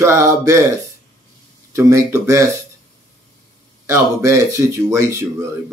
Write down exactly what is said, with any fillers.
try our best to make the best out of a bad situation, really.